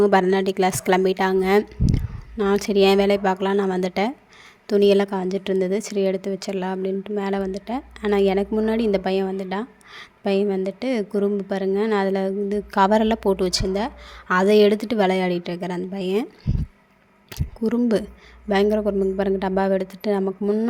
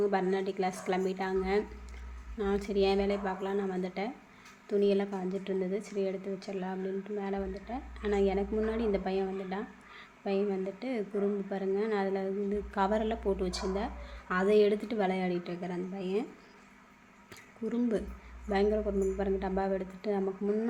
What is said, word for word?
பரதநாட்டிய கிளாஸ் கிளம்பிட்டாங்க. நான் சரி என் வேலையை பார்க்கலாம் நான் வந்துட்டேன். துணியெல்லாம் காஞ்சிட்டு இருந்தது, சரி எடுத்து வச்சிடலாம் அப்படின்ட்டு மேலே வந்துட்டேன். ஆனால் எனக்கு முன்னாடி இந்த பையன் வந்துட்டான். பையன் வந்துட்டு குறும்பு பாருங்கள், நான் அதில் வந்து கவரெல்லாம் போட்டு வச்சுருந்தேன், அதை எடுத்துகிட்டு விளையாடிட்டு இருக்கிறேன். அந்த பையன் குறும்பு பயங்கர குறும்புங்க பாருங்கள். டப்பாவை எடுத்துகிட்டு நமக்கு முன்னாடி